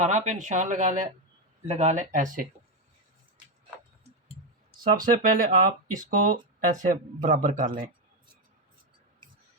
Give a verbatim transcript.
बारह पे निशान लगा ले लगा ले ऐसे। सबसे पहले आप इसको ऐसे बराबर कर लें।